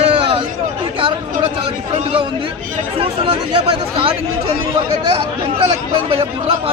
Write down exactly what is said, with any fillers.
Character కూడా చాలా different గా ఉంది. చూస్తున్నంత సేపు అయితే స్టార్టింగ్ నుంచి ఎండింగ్ వరకు అయితే మెంటల్ ఎక్కిపోయింది భయ. బుర్ర